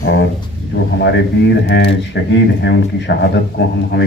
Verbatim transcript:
और जो हमारे वीर हैं, शहीद हैं, उनकी शहादत को हम हमें